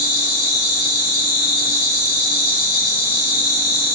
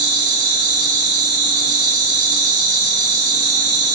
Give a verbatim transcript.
(no speech)